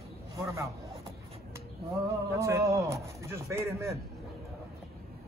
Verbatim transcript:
Watermelon. Oh. That's it. You just bait him in.